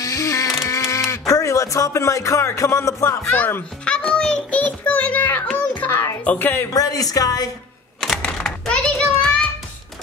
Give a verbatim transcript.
Hurry, let's hop in my car. Come on the platform. Um, how about we each go in our own cars? Okay, ready, Sky? Ready to launch?